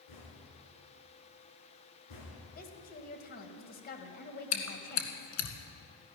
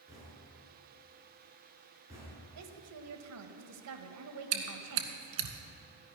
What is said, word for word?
This peculiar talent was discovered and awakened by chance.